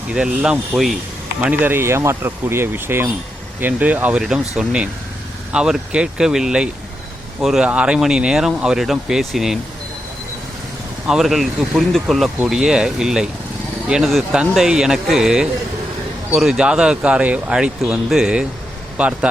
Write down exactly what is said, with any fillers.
இதெல்லாம் பொய், மனிதரை ஏமாற்றக்கூடிய விஷயம் என்று அவரிடம் சொன்னேன். அவர் கேட்கவில்லை. ஒரு அரை மணி நேரம் அவரிடம் பேசினேன். அவர்களுக்கு புரிந்து கொள்ளக்கூடிய இல்லை. எனது தந்தை எனக்கு ஒரு ஜாதகக்காரை அழைத்து வந்து பார்த்தார்.